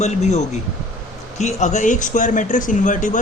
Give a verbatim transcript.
भी होगी कि अगर एक स्क्वायर मैट्रिक्स इन्वर्टिबल